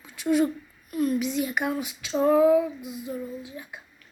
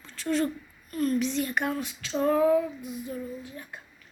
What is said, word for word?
Bu çocuk bizi yakalaması çok zor olacak.